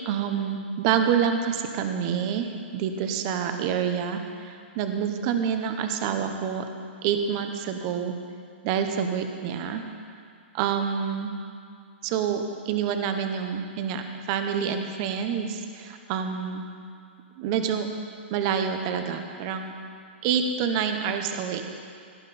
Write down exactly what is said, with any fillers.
Um, bago lang kasi kami dito sa area. Nag-move kami ng asawa ko eight months ago dahil sa work niya. Um, so iniwan namin yung yun nga, family and friends. Um, medyo malayo talaga, parang eight to nine hours away.